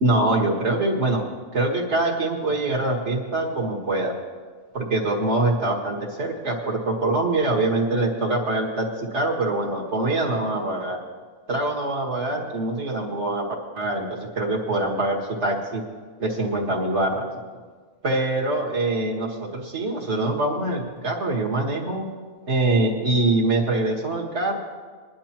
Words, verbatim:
No, yo creo que, bueno, creo que cada quien puede llegar a la fiesta como pueda, porque de todos modos está bastante cerca, Puerto Colombia, obviamente les toca pagar el taxi caro, pero bueno, comida no van a pagar, trago no van a pagar y música tampoco van a pagar, entonces creo que podrán pagar su taxi de cincuenta mil barras. Pero eh, nosotros sí, nosotros nos vamos en el carro, yo manejo eh, y me regreso en el carro